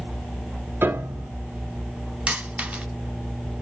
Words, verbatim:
(no speech)